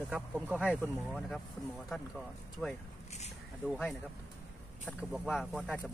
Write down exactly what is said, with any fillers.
นะครับผมก็ให้คุณหมอนะครับคุณหมอท่านก็ช่วยดูให้นะครับท่านก็บอกว่าก็น่าจะ